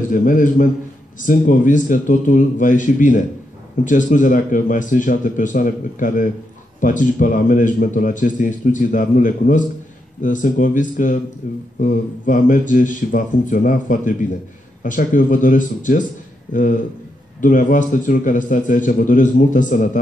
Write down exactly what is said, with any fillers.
de management, sunt convins că totul va ieși bine. Îmi cer scuze dacă mai sunt și alte persoane care participă la managementul acestei instituții, dar nu le cunosc. Sunt convins că va merge și va funcționa foarte bine. Așa că eu vă doresc succes. Dumneavoastră, celor care stați aici, vă doresc multă sănătate.